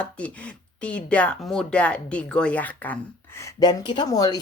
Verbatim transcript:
tidak mudah digoyahkan. Dan kita mau